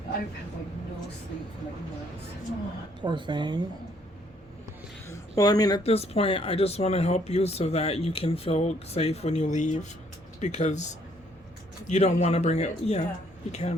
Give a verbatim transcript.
I've had like no sleep for like months. Poor thing. Well, I mean, at this point, I just want to help you so that you can feel safe when you leave, because you don't want to bring it. Yeah, you can.